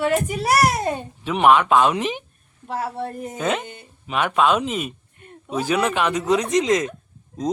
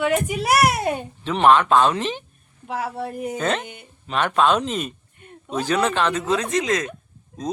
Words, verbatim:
করেছিলে তুমি মার পাওনি বাবা রে মার পাওনি ওই জন্য কাঁদু করেছিলে